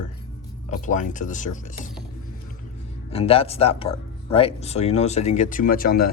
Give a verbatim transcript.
applying to the surface. And that's that part, right? So you notice I didn't get too much on the